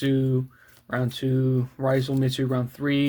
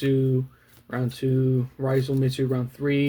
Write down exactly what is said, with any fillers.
do round two, Rise Mitsu round three.